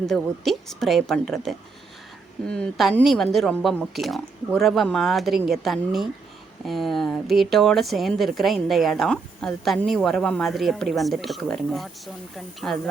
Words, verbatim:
வந்து ஊற்றி ஸ்ப்ரே பண்ணுறது. தண்ணி வந்து ரொம்ப முக்கியம். உறவை மாதிரி இங்கே தண்ணி வீட்டோடு சேர்ந்து இருக்கிற இந்த இடம், அது தண்ணி உறவை மாதிரி எப்படி வந்துட்டுருக்கு பாருங்க. அதுதான்